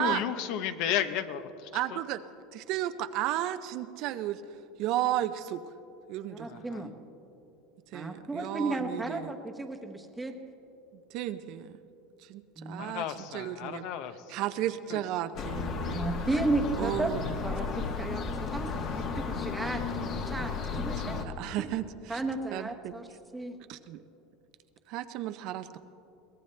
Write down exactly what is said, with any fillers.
Юу гэсэн үг юм бэ? Яг яг бодчих. Аа үгүй. Тэгтээ юу вэ? Аа 진짜 гэвэл ёо гэсэн үг. Ер нь жоо тийм үү? Тийм. Тэгвэл би нэг хараад хэлээгүй юм биш тий. Тийм тийм. 진짜 аа 진짜 гэвэл таалгалж байгаа. Тийм нэг бодоод байгаа шиг аа чаа. Ханаа цаа цорци. Хаач юм бол хараалдаг.